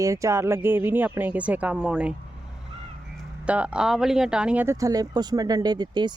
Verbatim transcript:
ਫੇਰ ਚਾਰ ਲੱਗੇ ਵੀ ਨਹੀਂ ਆਪਣੇ ਕਿਸੇ ਕੰਮ ਆਉਣੇ। ਤਾਂ ਆਹ ਵਾਲੀਆਂ ਟਾਹਣੀਆਂ ਤੇ ਥੱਲੇ ਕੁਛ ਮੈਂ ਡੰਡੇ ਦਿੱਤੇ ਸੀ।